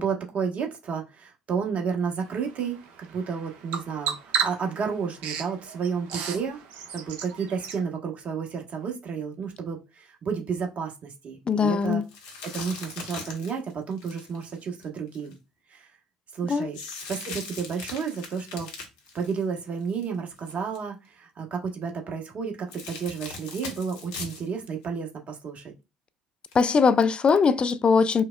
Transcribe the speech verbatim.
было такое детство, то он, наверно, закрытый, как будто вот, не знаю, а отгороженный, да, вот в своем пузыре, как бы какие-то стены вокруг своего сердца выстроил, ну, чтобы быть в безопасности. И Да. это это нужно сначала поменять, а потом ты уже сможешь сочувствовать другим. Да. Слушай, спасибо тебе большое за то, что поделилась своим мнением, рассказала, а, как у тебя это происходит, как ты поддерживаешь людей. Было очень интересно и полезно послушать. Спасибо большое. Мне тоже было очень